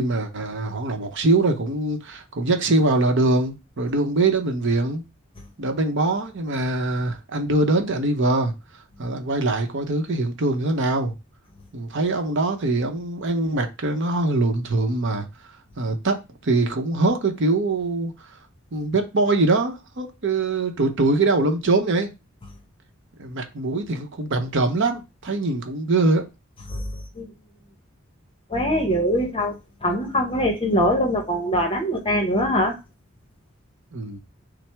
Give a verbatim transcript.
mà hoảng loạn một xíu rồi cũng cũng dắt xe vào lề đường rồi đưa con bé đến bệnh viện đỡ băng bó, nhưng mà anh đưa đến thì anh đi vờ, anh quay lại coi thử cái hiện trường như thế nào. Thấy ông đó thì ông ăn mặc nó hơi lùm thượm, mà uh, tóc thì cũng hớt cái kiểu bad boy gì đó, hớt uh, trụi trụi cái đầu lấm chốm vậy, mặt mũi thì cũng bặm trợn lắm, thấy nhìn cũng ghê á. Quá dữ, sao ổng không có hề xin lỗi luôn mà còn đòi đánh người ta nữa hả? Ừ.